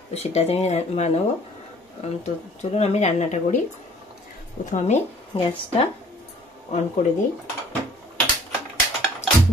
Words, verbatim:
তো সেটা আমি বানাবো। তো চলুন আমি রান্নাটা করি। প্রথমে আমি গ্যাসটা অন করে দিই।